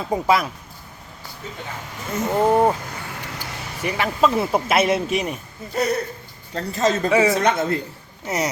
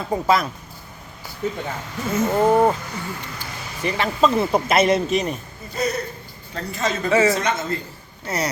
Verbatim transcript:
ปุ้งปังโอ้เสียงดังปึ้งตกใจเลยเมื่อกี้นี่กินข้าวอยู่แบบสุรักอ่ะพี่